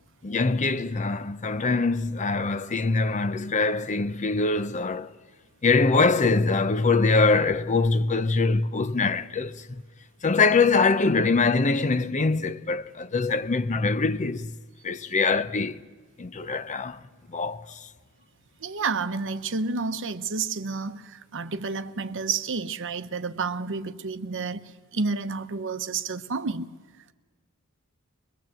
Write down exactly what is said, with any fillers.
Young kids, uh, sometimes I have seen them uh, describe seeing figures or hearing voices uh, before they are exposed to cultural ghost narratives. Some psychologists argue that imagination explains it, but others admit not every case fits reality into that uh, box. Yeah, I mean, like children also exist in a uh, developmental stage, right, where the boundary between their inner and outer worlds is still forming.